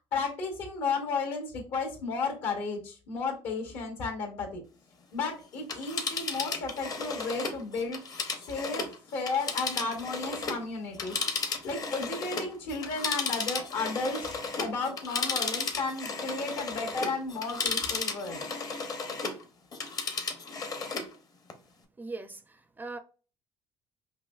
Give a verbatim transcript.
Practicing non-violence requires more courage, more patience, and empathy. But it is the most effective way to build safe, fair, and harmonious communities. Like educating children and other adults about non-violence can create a better and more peaceful world. Yes. Uh,